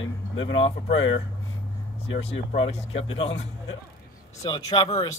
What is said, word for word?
Living off of prayer. C R C Products has kept it on. So Trevor is